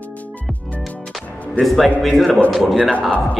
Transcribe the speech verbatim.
This bike weighs in about fourteen and a half